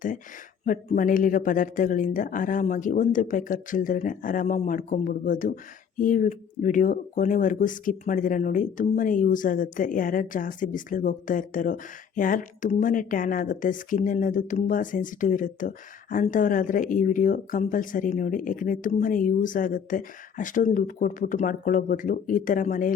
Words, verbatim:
ಅನಿಸುತ್ತೆ. ಬಟ್ ಮನೇಲಿರೋ ಪದಾರ್ಥಗಳಿಂದ ಆರಾಮಾಗಿ ಒಂದು ರೂಪಾಯಿ ಖರ್ಚಿಲ್ದೇ ಆರಾಮಾಗಿ ಮಾಡ್ಕೊಂಬಿಡ್ಬೋದು. ಈ ವಿಡಿಯೋ ಕೊನೆವರೆಗೂ ಸ್ಕಿಪ್ ಮಾಡಿದಿರ ನೋಡಿ, ತುಂಬಾ ಯೂಸ್ ಆಗುತ್ತೆ. ಯಾರ್ಯಾರು ಜಾಸ್ತಿ ಬಿಸಿಲಿಗೆ ಹೋಗ್ತಾ ಇರ್ತಾರೋ, ಯಾರು ತುಂಬಾ ಟ್ಯಾನ್ ಆಗುತ್ತೆ, ಸ್ಕಿನ್ ಅನ್ನೋದು ತುಂಬ ಸೆನ್ಸಿಟಿವ್ ಇರುತ್ತೋ ಅಂಥವರಾದರೆ ಈ ವಿಡಿಯೋ ಕಂಪಲ್ಸರಿ ನೋಡಿ, ಯಾಕಂದರೆ ತುಂಬಾ ಯೂಸ್ ಆಗುತ್ತೆ. ಅಷ್ಟೊಂದು ದುಡ್ಡು ಕೊಟ್ಬಿಟ್ಟು ಮಾಡ್ಕೊಳ್ಳೋ ಬದಲು ಈ ಥರ ಮನೆಯಲ್ಲಿ